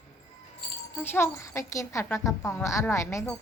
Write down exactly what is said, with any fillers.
น้องโชคไปกินผัดปลากระป๋องแล้วอร่อยไหมลูก